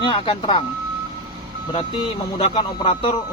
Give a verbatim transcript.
akan terang. Berarti memudahkan operator